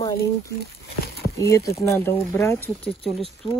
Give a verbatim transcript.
маленький. И этот надо убрать, вот эту листву.